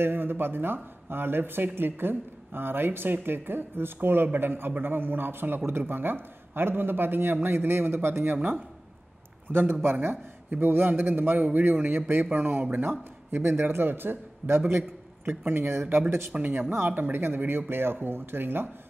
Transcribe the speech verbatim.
வந்து பார்த்தீங்கன்னா left side கிளிக்கு, ரைட் சைட் கிளிக்கு, இது ஸ்க்ரோலர் பட்டன் அப்படின்ற மாதிரி மூணு ஆப்ஷனில் கொடுத்துருப்பாங்க. அடுத்து வந்து பார்த்தீங்க அப்படின்னா இதிலேயே வந்து பார்த்தீங்க அப்படின்னா உதாரணத்துக்கு பாருங்கள், இப்போ உதாரணத்துக்கு இந்த மாதிரி ஒரு வீடியோ நீங்கள் ப்ளே பண்ணணும் அப்படின்னா இப்போ இந்த இடத்துல வச்சு டபுள் கிளிக் கிளிக் பண்ணிங்க, டபுள் டச் பண்ணிங்க அப்படின்னா ஆட்டோமேட்டிக்காக அந்த வீடியோ ப்ளே ஆகும். சரிங்களா?